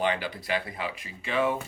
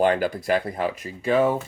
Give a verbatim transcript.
lined up exactly how it should go.